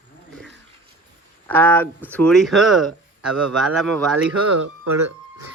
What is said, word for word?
આ છોડી હ હવે વાલામાં વાલી હ પણ